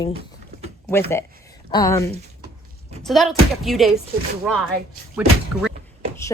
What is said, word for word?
with it. Um, so that'll take a few days to dry, which is great.